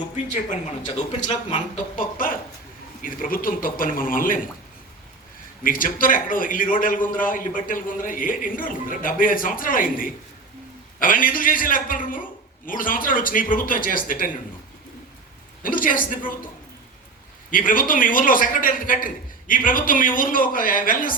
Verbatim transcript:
ఒప్పించే పని మనం చదువు ఒప్పించలేక మన తప్ప ఇది ప్రభుత్వం తప్పని మనం అనలేము. మీకు చెప్తారా ఎక్కడో ఇల్లు రోడ్డు ఎలాగుందిరా, ఇల్లు బట్టి ఎలాగుందిరా, ఏ ఎన్ని రోజులు ఉందిరా, డెబ్బై ఐదు సంవత్సరాలు అయింది. అవన్నీ ఎందుకు చేసి లేకపోయినారు మీరు? మూడు సంవత్సరాలు వచ్చి నీ ప్రభుత్వం చేస్తుంది ఎట్టని నిన్ను ఎందుకు చేస్తుంది ప్రభుత్వం? ఈ ప్రభుత్వం మీ ఊర్లో సెక్రటరీ కట్టింది, ఈ ప్రభుత్వం మీ ఊర్లో ఒక వెల్నెస్